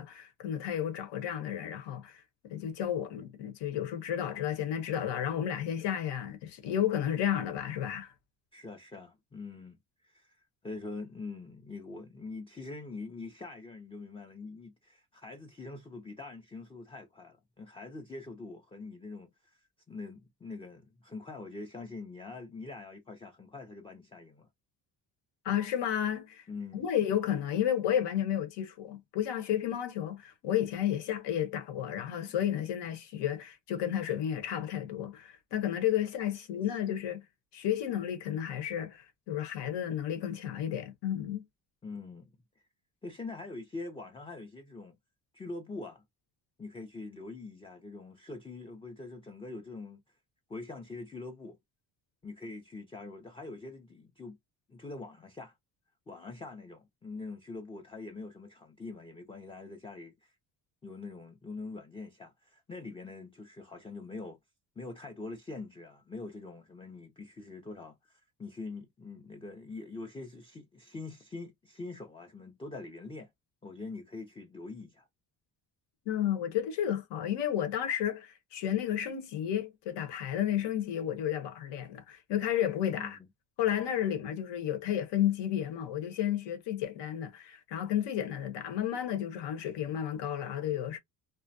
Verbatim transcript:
可能他有找个这样的人，然后就教我们，就有时候指导指导，简单指导导，然后我们俩先下下，也有可能是这样的吧，是吧？是啊，是啊，嗯。所以说，嗯，你我你其实你你下一阵儿你就明白了，你你孩子提升速度比大人提升速度太快了，嗯孩子接受度和你那种那那个很快，我觉得相信你啊，你俩要一块儿下，很快他就把你下赢了。啊，是吗？嗯那也有可能，因为我也完全没有基础，不像学乒乓球，我以前也下也打过，然后所以呢，现在学就跟他水平也差不太多。但可能这个下棋呢，就是学习能力可能还是就是孩子的能力更强一点。嗯。嗯，就现在还有一些网上还有一些这种俱乐部啊，你可以去留意一下这种社区，呃不，这就整个有这种国际象棋的俱乐部，你可以去加入。还有一些就就在网上下，网上下那种嗯那种俱乐部，它也没有什么场地嘛，也没关系，大家在家里用那种用那种软件下，那里边呢就是好像就没有没有太多的限制啊，没有这种什么你必须是多少。你去你嗯那个也有些是新新新新手啊什么都在里边练，我觉得你可以去留意一下。嗯，我觉得这个好，因为我当时学那个升级，就打牌的那升级，我就是在网上练的，因为开始也不会打，嗯后来那儿里面就是有，它也分级别嘛，我就先学最简单的，然后跟最简单的打，慢慢的就是好像水平慢慢高了，然后就有